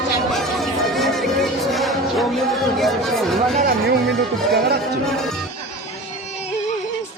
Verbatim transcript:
오 minuto, uma minuto, câmera.